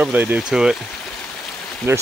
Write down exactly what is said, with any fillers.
whatever they do to it.